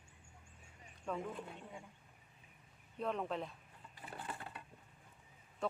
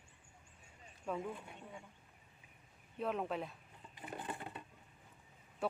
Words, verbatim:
ลองดูโยนลงไปเลยต